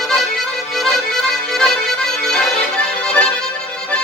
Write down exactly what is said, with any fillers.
(no speech)